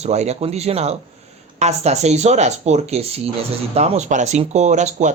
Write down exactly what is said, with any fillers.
nuestro aire acondicionado hasta seis horas, porque si necesitábamos para cinco horas, cuatro